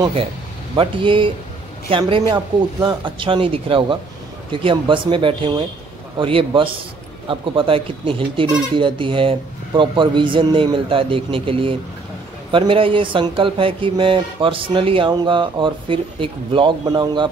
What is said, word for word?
है, बट ये कैमरे में आपको उतना अच्छा नहीं दिख रहा होगा क्योंकि हम बस में बैठे हुए हैं और ये बस आपको पता है कितनी हिलती डुलती रहती है, प्रॉपर विज़न नहीं मिलता है देखने के लिए। पर मेरा ये संकल्प है कि मैं पर्सनली आऊँगा और फिर एक व्लॉग बनाऊँगा